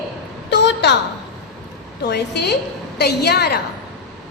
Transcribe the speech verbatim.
तोता, तो ऐसे तैयारा।